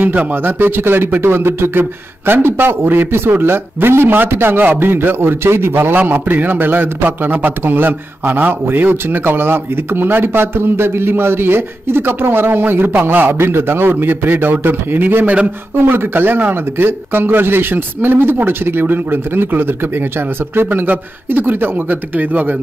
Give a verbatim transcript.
அப்படின்ற மாதிரி தான் பேச்சுக்கள் அடிபட்டு வந்துட்டு இருக்கு. கண்டிப்பா ஒரு எபிசோட்ல வில்லி மாத்திட்டாங்க அப்படின்ற ஒரு செய்தி வரலாம் அப்படின்னு நம்ம எல்லாம் எதிர்பார்க்கலாம் பாத்துக்கோங்களேன். ஆனா ஒரே ஒரு சின்ன கவலை தான், இதுக்கு முன்னாடி பார்த்திருந்த வில்லி மாதிரியே இதுக்கப்புறம் வரவங்க இருப்பாங்களா அப்படின்றதாங்க ஒரு மிகப்பெரிய டவுட். எனிவே மேடம், உங்களுக்கு கல்யாணம் ஆனதுக்கு கங்க்ராச்சுலேஷன்ஸ். மேலும் இது போன்ற செய்திகளை உடனுக்குடன் தெரிந்து கொள்வதற்கு எங்க சேனலை சப்ஸ்கிரைப் பண்ணுங்க. இது குறித்த உங்க கருத்துக்கள் எதுவாக